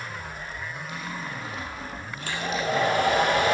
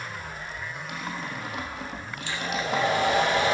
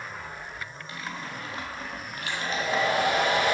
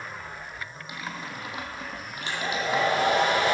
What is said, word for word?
(no speech)